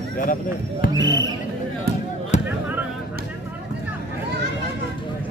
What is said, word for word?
प्यारा पता है